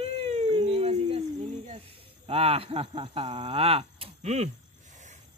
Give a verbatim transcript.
Ini masih guys, ini guys. Ah, hmm.